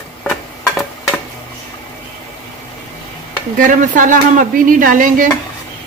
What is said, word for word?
गरम मसाला हम अभी नहीं डालेंगे,